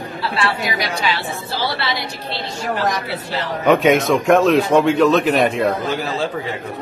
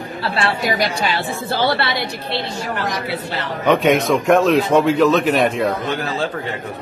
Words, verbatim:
about your reptiles. This is all about educating the public as well. Okay, so cut loose. What are we looking at here? We're looking at leopard geckos.